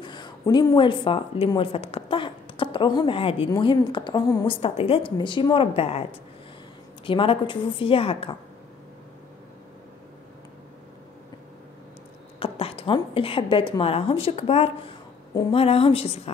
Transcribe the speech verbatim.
ولي موالفه لي موالفه تقطع تقطعوهم عادي، المهم نقطعوهم مستطيلات ماشي مربعات كيما راكم تشوفوا فيا هكا. قطعتهم، الحبات ما راهمش كبار وما راهمش صغار،